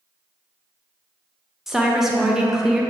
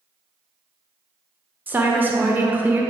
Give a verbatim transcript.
Cyrus Morgan Clear